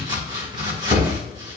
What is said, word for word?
(no speech)